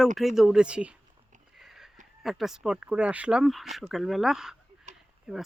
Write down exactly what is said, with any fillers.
উঠেই দৌড়েছি, একটা স্পট করে আসলাম সকালবেলা। এবার